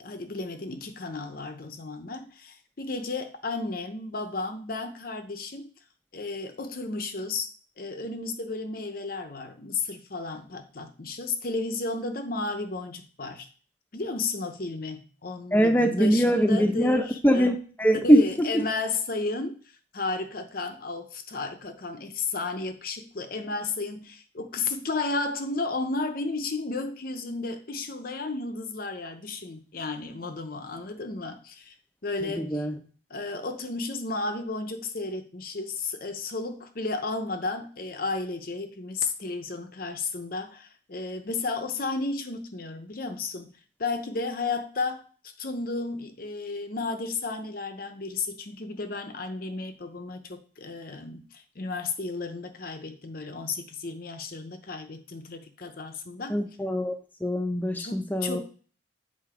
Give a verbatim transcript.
hadi bilemedin iki kanal vardı o zamanlar. Bir gece annem, babam, ben, kardeşim e, oturmuşuz. E, önümüzde böyle meyveler var, mısır falan patlatmışız. Televizyonda da Mavi Boncuk var. Biliyor musun o filmi? Evet, Onun biliyorum, biliyorum başındadır. tabii. Tabii Emel Sayın, Tarık Akan, of Tarık Akan efsane yakışıklı Emel Sayın. O kısıtlı hayatımda onlar benim için gökyüzünde ışıldayan yıldızlar ya düşün yani modumu anladın mı? Ne Böyle güzel. e, oturmuşuz Mavi Boncuk seyretmişiz. E, soluk bile almadan e, ailece hepimiz televizyonun karşısında. E, mesela o sahneyi hiç unutmuyorum biliyor musun? Belki de hayatta tutunduğum e, nadir sahnelerden birisi. Çünkü bir de ben annemi, babamı çok e, üniversite yıllarında kaybettim. Böyle on sekiz yirmi yaşlarında kaybettim trafik kazasında. Ay, sağ olsun. Başın Çok sağ çok olsun.